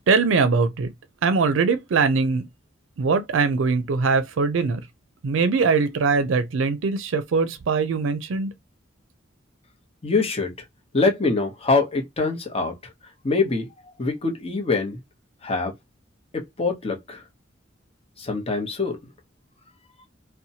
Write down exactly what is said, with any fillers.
Tell me about it. I'm already planning what I'm going to have for dinner. Maybe I'll try that lentil shepherd's pie you mentioned. You should. Let me know how it turns out. Maybe we could even have a potluck sometime soon.